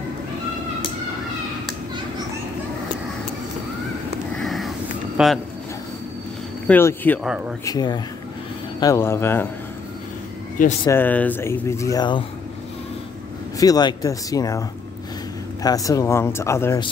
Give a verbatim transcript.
But really cute artwork here. I love it. Just says A B D L. If you like this, you know, pass it along to others.